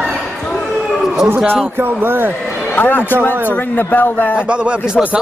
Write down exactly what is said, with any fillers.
That was a two count there. I actually meant to ring the bell there. And by the way, I've just worked out.